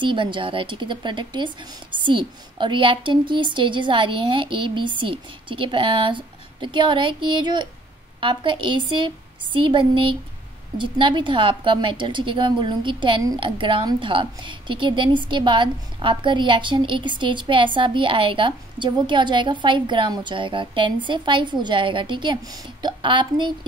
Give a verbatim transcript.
सी बन जा रहा है, ठीक है, द प्रोडक्ट इज सी। और रिएक्टेंट की स्टेजेस आ रही हैं ए बी सी, ठीक है। तो क्या हो रहा है कि ये जो आपका ए से सी बनने जितना भी था आपका मेटल, ठीक है, मैं बोल लूँ कि टेन ग्राम था, ठीक है, देन इसके बाद आपका रिएक्शन एक स्टेज पे ऐसा भी आएगा जब वो क्या हो जाएगा फाइव ग्राम हो जाएगा, टेन से फाइव हो जाएगा, ठीक है। तो आपने